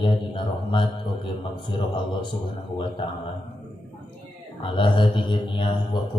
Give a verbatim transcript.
ya dina rahmat oge magfirah Allah Subhanahu wa taala ala hadhihi niyah wa